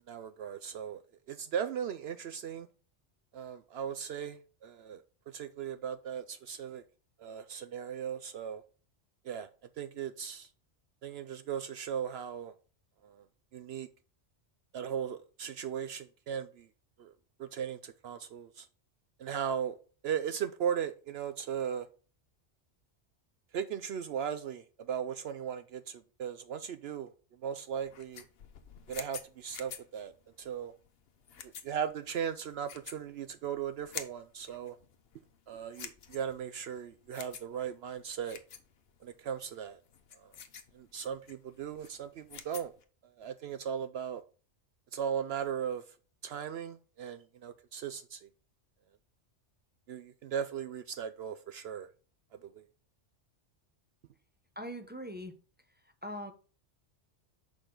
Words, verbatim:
in that regard. So it's definitely interesting. Um, I would say, uh, particularly about that specific uh, scenario. So yeah, I think it's I think it just goes to show how um, unique that whole situation can be r- pertaining to consoles, and how i- it's important, you know, to pick and choose wisely about which one you want to get to, because once you do, you're most likely gonna have to be stuck with that until you have the chance or an opportunity to go to a different one. So uh, you, you got to make sure you have the right mindset when it comes to that. Uh, and some people do, and some people don't. Uh, I think it's all about it's all a matter of timing and, you know, consistency. And you you can definitely reach that goal for sure. I believe. I agree. Uh,